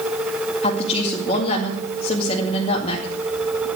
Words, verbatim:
Add the juice of one lemon, some cinnamon and nutmeg.